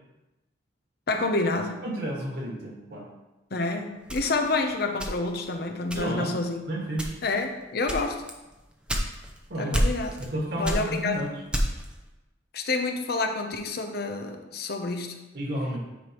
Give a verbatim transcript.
Tá combinado? É. E sabe bem jogar contra outros também, para não estar a jogar Olá, sozinho. bem fixe. É, eu gosto. Tá Pronto. combinado. Então ficámos Olha, assim obrigado. combinados. Gostei muito de falar contigo sobre, sobre isto. Igualmente.